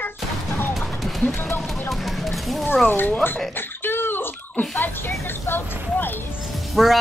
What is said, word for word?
Bro, what? Dude, I shared the spell twice. Bro.